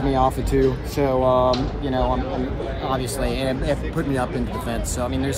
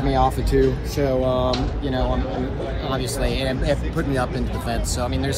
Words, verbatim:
me off of two, so um, you know, I'm, I'm obviously, and it put me up into the fence. So I mean, there's